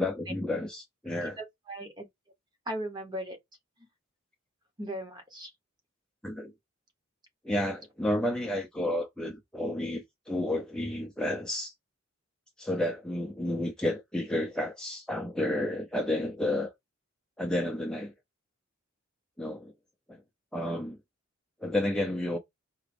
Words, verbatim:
That was you guys. So Yeah. that's why it, I remembered it very much. Yeah. Normally I go out with only two or three friends so that we, we would get bigger cuts after at the end of the at the end of the night. No. Um but then again we all